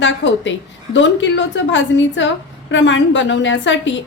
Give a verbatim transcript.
दाखवते. दोन किलोचं भाजणीचं प्रमाण बनवण्यासाठी